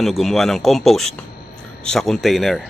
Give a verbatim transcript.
gumawa ng compost sa container.